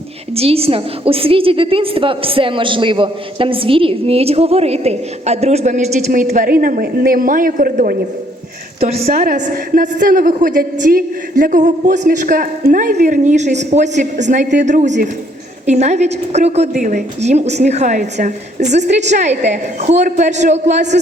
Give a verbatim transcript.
Дійсно, у світі дитинства все можливо. Там звірі вміють говорити, а дружба між дітьми і тваринами не має кордонів. Тож зараз на сцену виходять ті, для кого посмішка – найвірніший спосіб знайти друзів. І навіть крокодили їм усміхаються. Зустрічайте хор першого класу